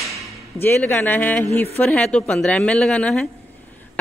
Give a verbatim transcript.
ये लगाना है, हीफर है तो पंद्रह एम एल लगाना है।